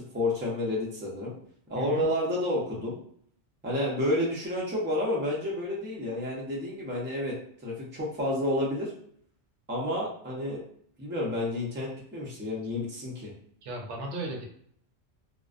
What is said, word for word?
four chan ve Reddit sanırım. Ya oralarda da okudum. Hani böyle düşünen çok var ama bence böyle değil ya. Yani dediğin gibi hani evet trafik çok fazla olabilir. Ama hani bilmiyorum bence internet bitmemiştir. Yani niye bitsin ki? Ya bana da öyle bir